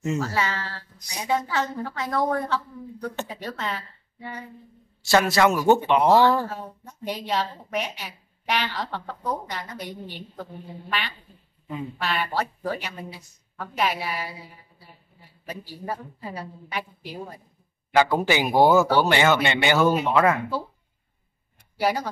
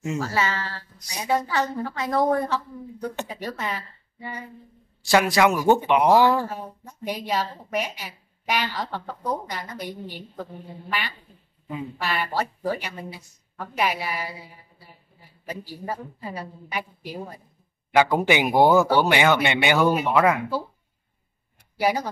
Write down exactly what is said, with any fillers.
ừ. hoặc là mẹ đơn thân không ai nuôi, không tôi kiểu mà sanh xong rồi quốc bỏ. Hiện giờ có một bé nè đang ở phòng cấp cứu là nó bị nhiễm trùng máu ừ. và bỏ cửa nhà mình nè, không dài là, là, là, là bệnh viện đó là gần ba mươi triệu rồi. Là cũng tiền của của mẹ mẹ mẹ Hương bỏ ra. Giờ nó còn